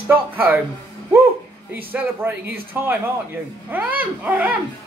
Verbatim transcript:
Stockholm. Woo! He's celebrating his time, aren't you? I am, I am.